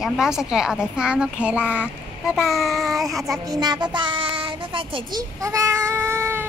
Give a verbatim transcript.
飲飽食醉，我哋返屋企啦，拜拜，下集見啦，拜拜，拜拜姐姐，拜拜。